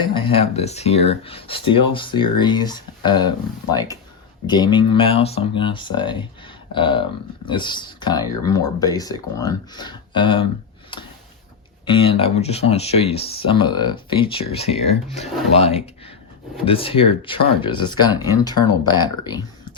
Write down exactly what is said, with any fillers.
I have this here SteelSeries, um, like gaming mouse, I'm gonna say. Um, it's kind of your more basic one. Um, and I would just want to show you some of the features here. Like this here charges, it's got an internal battery.